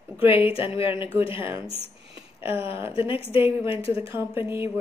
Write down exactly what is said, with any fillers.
great and we are in a good hands. Uh, the next day we went to the company where